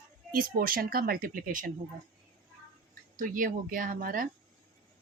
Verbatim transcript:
इस पोर्शन का मल्टीप्लिकेशन होगा। तो ये हो गया हमारा